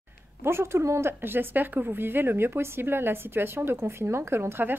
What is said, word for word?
Bonjour tout le monde, j'espère que vous vivez le mieux possible la situation de confinement que l'on traverse